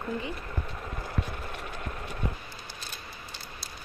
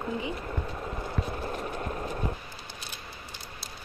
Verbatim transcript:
रखूँगी।